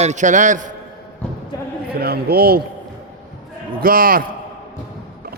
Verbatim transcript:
Erkələr. Tren gol. Vüqar.